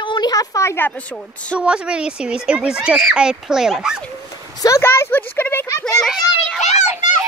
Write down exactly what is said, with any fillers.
It only had five episodes. So it wasn't really a series, it was just a playlist. So guys, we're just going to make a playlist.